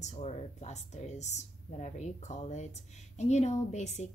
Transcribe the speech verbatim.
or plasters, whatever you call it, and you know, basic